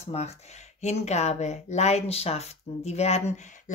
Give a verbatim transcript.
macht. Hingabe, Leidenschaften, die werden